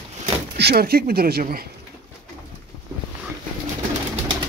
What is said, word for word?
Şu erkek midir acaba?